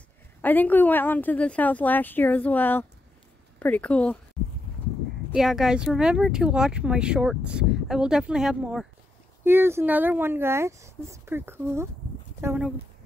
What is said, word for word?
I think we went onto this house last year as well. Pretty cool. Yeah, guys, remember to watch my shorts. I will definitely have more. Here's another one, guys. This is pretty cool. That one over